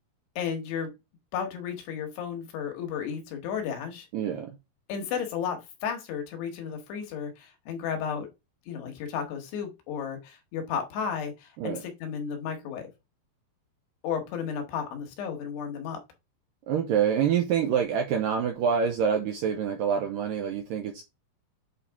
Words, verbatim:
and you're about to reach for your phone for Uber Eats or DoorDash, Yeah. instead it's a lot faster to reach into the freezer and grab out, you know, like your taco soup or your pot pie and Right. stick them in the microwave or put them in a pot on the stove and warm them up. Okay, and you think, like, economic wise that I'd be saving, like, a lot of money? Like, you think it's